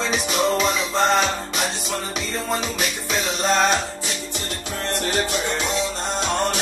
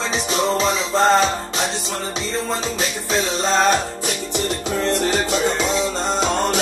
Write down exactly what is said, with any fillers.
When it's slow on the vibe, I just wanna be the one who make it feel alive. Take it to the crib, to the crib.